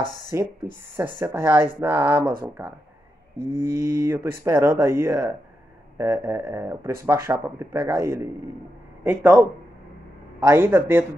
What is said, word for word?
cento e sessenta reais na Amazon, cara. E eu tô esperando aí é, é, é, é, o preço baixar para poder pegar ele. Então, ainda dentro